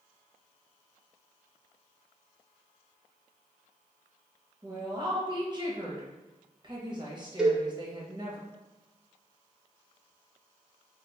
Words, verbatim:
Well, I'll be jiggered. Peggy's eyes stared as they had never